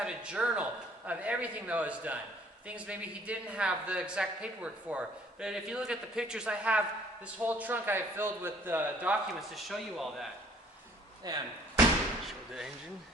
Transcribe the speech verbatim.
had a journal of everything that was done. Things maybe he didn't have the exact paperwork for. But if you look at the pictures, I have this whole trunk I have filled with uh, documents to show you all that. And show the engine.